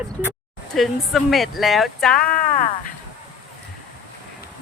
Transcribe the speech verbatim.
ถึงเสม็ดแล้วจ้า